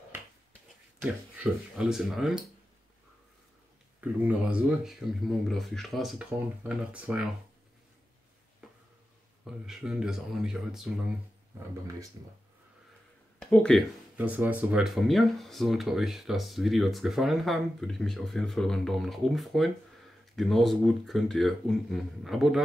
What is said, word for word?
Ja, schön. Alles in allem. Gelungene Rasur. Ich kann mich morgen wieder auf die Straße trauen. Weihnachtsfeier. War schön. Der ist auch noch nicht allzu lang. Ja, beim nächsten Mal. Okay, das war es soweit von mir. Sollte euch das Video jetzt gefallen haben, würde ich mich auf jeden Fall über einen Daumen nach oben freuen. Genauso gut könnt ihr unten ein Abo da